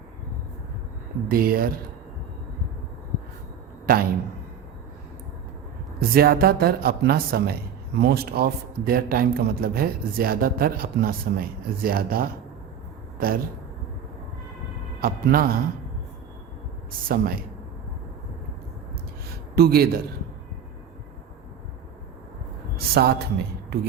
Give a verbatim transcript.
Their time, ज़्यादातर अपना समय, मोस्ट ऑफ देयर टाइम का मतलब है ज़्यादातर अपना समय, ज़्यादातर अपना समय। टुगेदर, साथ में, टुगेदर